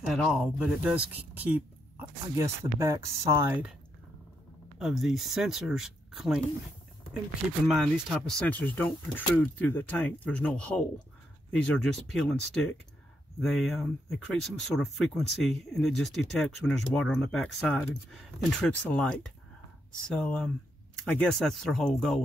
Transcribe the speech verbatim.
at all, but it does keep, I guess, the back side of these sensors clean. And keep in mind, these type of sensors don't protrude through the tank. There's no hole. These are just peel and stick. They um, they create some sort of frequency, and it just detects when there's water on the back side and, and trips the light. So um, I guess that's their whole goal.